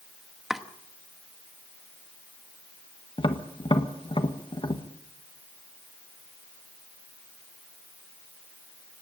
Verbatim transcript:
(no speech)